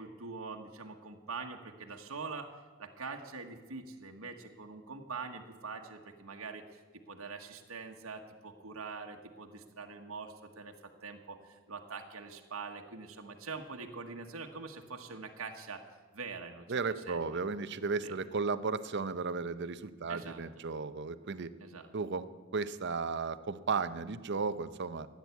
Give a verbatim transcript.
il tuo, diciamo, compagno, perché da sola la caccia è difficile, invece con un compagno è più facile perché magari ti può dare assistenza, ti può curare, ti può distrarre il mostro, te nel frattempo lo attacchi alle spalle, quindi insomma c'è un po' di coordinazione, come se fosse una caccia vera in un Vera e certo propria, senso. quindi ci deve essere Sì, collaborazione per avere dei risultati nel esatto, gioco e quindi tu esatto. con questa compagna di gioco, insomma